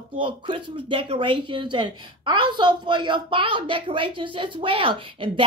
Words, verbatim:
for Christmas decorations and also for your fall decorations as well. And that